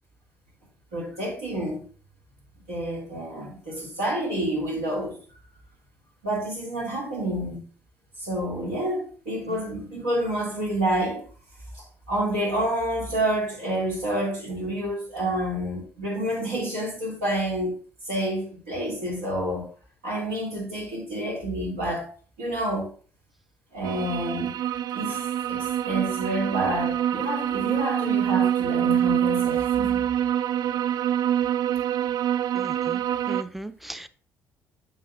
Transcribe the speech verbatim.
protecting the, the, the society with laws. But this is not happening. So yeah, people people must rely on their own search, uh, research, interviews, and recommendations to find safe places. So I mean to take it directly, but you know, um, it's, it's, it's very bad. You have, if you have to, you have to learn how yourself. Mm-hmm. Mm-hmm.